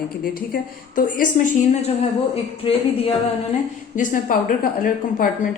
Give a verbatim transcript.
के लिए, ठीक है। तो इस मशीन में जो है वो एक ट्रे भी दिया हुआ है उन्होंने, जिसमें पाउडर का अलग कंपार्टमेंट